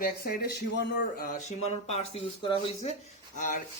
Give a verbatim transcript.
back সাইডে সীমানোর সীমানোর parts use করা হয়েছে আর